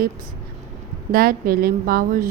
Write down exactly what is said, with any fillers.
tips that will empower